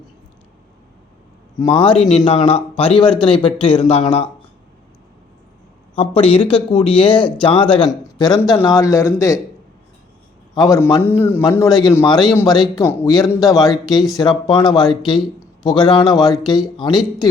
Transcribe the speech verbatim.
மாறி நின்னாங்கன்னா, பரிவர்த்தனை பெற்று இருந்தாங்கன்னா, அப்படி இருக்கக்கூடிய ஜாதகன் பிறந்த நாளிலிருந்து அவர் மண் மண்ணுலகில் மறையும் வரைக்கும் உயர்ந்த வாழ்க்கை, சிறப்பான வாழ்க்கை, புகழான வாழ்க்கை, அனைத்து